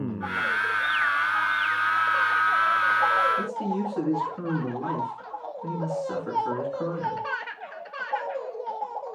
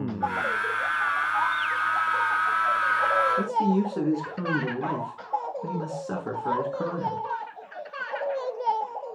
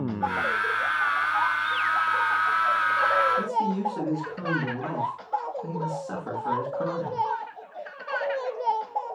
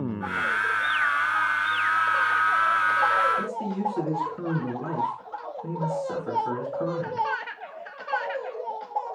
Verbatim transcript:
What's the use of his criminal life when he must suffer for his crime?